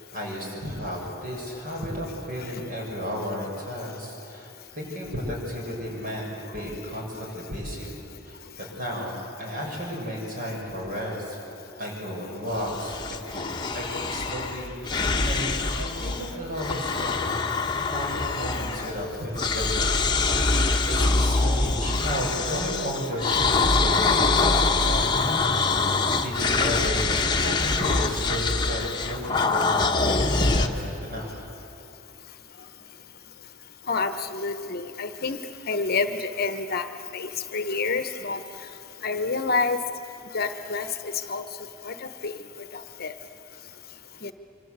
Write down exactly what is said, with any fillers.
I used to have this habit of filling every hour in tasks, thinking productivity meant being constantly busy. But now, I actually make time for rest. I go on walks, I go swimming, and I always find moments without feeling guilty. It's how growing older feels so each day feels very Oh, absolutely. I think I lived in that phase for years, but I realized that rest is also part of being productive. You